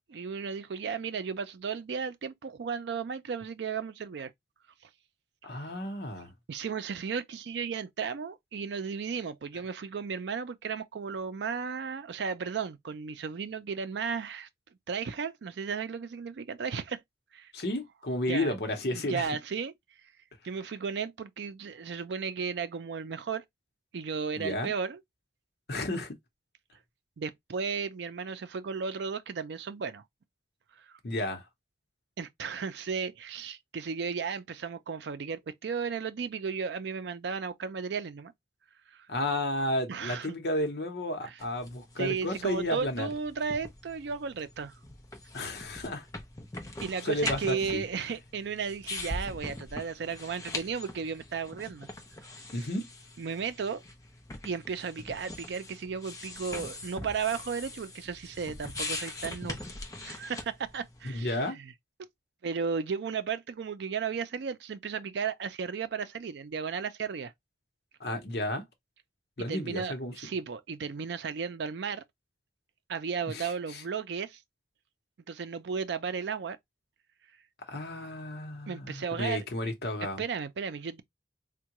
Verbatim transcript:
Y uno dijo, ya, mira, yo paso todo el día del tiempo jugando Minecraft, así que hagamos un servidor. Ah, Hicimos el servidor, qué sé yo, ya entramos y nos dividimos. Pues yo me fui con mi hermano porque éramos como los más, o sea, perdón, con mi sobrino que era el más tryhard, no sé si sabes lo que significa tryhard. sí, como vivido, Ya, por así decirlo. ya, sí. Yo me fui con él porque se, se supone que era como el mejor y yo era el ¿Ya? peor. Después mi hermano se fue con los otros dos que también son buenos. Ya. Entonces, qué sé yo, ya empezamos como a fabricar cuestiones, lo típico. Yo, a mí me mandaban a buscar materiales nomás. Ah, la típica del nuevo a, a buscar Sí, sí, cosas como y todo, aplanar. tú traes esto, yo hago el resto. Y la cosa Suele es pasar, sí. que en una dije, ya voy a tratar de hacer algo más entretenido porque yo me estaba aburriendo. Ujú. Me meto y empiezo a picar, picar, qué sé yo, con pico, no para abajo derecho, porque eso sí sé, tampoco soy tan noob. Ya. Pero llego a una parte como que ya no había salida, entonces empiezo a picar hacia arriba para salir, en diagonal hacia arriba. Ah, ya. Y La termino, típica, o sea, como si. sí, po, y termino saliendo al mar. Había botado los bloques, entonces no pude tapar el agua. Me empecé Ah, a y ahí ahogar. es que moriste ahogado. Espérame, espérame, yo